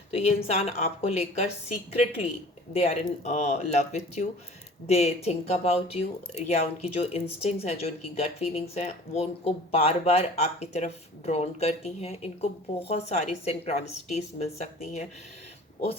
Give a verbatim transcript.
तो ये इंसान आपको लेकर secretly they are in love with you, they think about you, या उनकी जो इंस्टिंक्ट्स हैं, जो उनकी गट फीलिंग्स हैं, वो उनको बार बार आपकी तरफ ड्रॉन करती हैं। इनको बहुत सारी सिंक्रोनिसिटीज मिल सकती हैं। हो